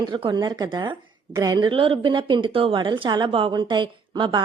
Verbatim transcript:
Grinder కొన్నారు కదా, గ్రైండర్లో రుబ్బిన పిండితో వడలు చాలా బాగుంటాయి. మా